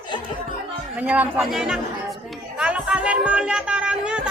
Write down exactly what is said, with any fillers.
Menyelam sambil. Kalau kalian mau lihat orangnya